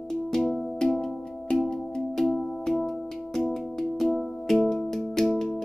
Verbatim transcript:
(no speech)